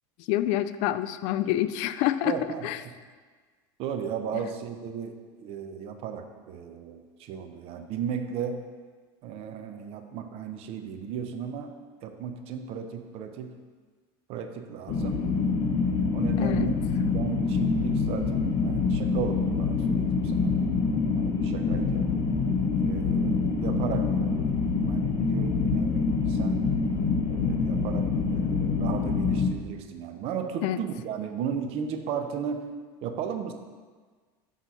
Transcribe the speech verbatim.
Birazcık daha alışmam gerekiyor. Evet. Doğru ya, bazı şeyleri e, yaparak e, şey oluyor. Yani bilmekle e, yapmak aynı şey değil, biliyorsun ama yapmak için pratik pratik pratik lazım. O nedenle Evet. ben şimdilik zaten yani şaka olarak söyledim sana. Yani bir şakaydı. E, yaparak yani biliyorum, inanıyorum ki sen e, yaparak e, daha da geliştireceksin yani. Ama tuttu Evet. yani, bunun ikinci partını yapalım mı?